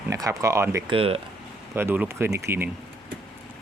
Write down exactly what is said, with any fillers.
นะครับก็ออนเบรกเกอร์เพื่อดูรูปขึ้นอีกทีหนึ่ง